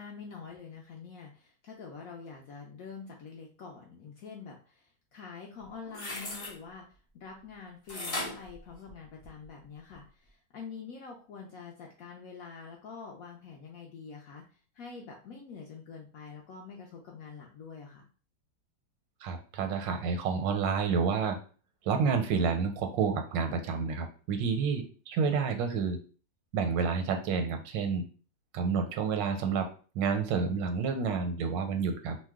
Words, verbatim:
ไม่น้อยเลยนะคะเนี่ยถ้าเกิดว่าเราอยากจะเริ่มจากเล็กๆก่อนอย่างเช่นแบบขายของออนไลน์นะคะหรือว่ารับงานฟรีไปพร้อมกับงานประจำแบบนี้ค่ะอันนี้นี่เราควรจะจัดการเวลาแล้วก็วางแผนยังไงดีอะคะให้แบบไม่เหนื่อยจนเกินไปแล้วก็ไม่กระทบกับงานหลักด้วยอะค่ะครับถ้าจะขายของออนไลน์หรือว่ารับงาน Freelance ควบคู่กับงานประจำนะครับวิธีที่ช่วยได้ก็คือแบ่งเวลาให้ชัดเจนครับเช่นกำหนดช่วงเวลาสำหรับงานเสริมหลังเลิกงานหรือว่าวันหยุดครับ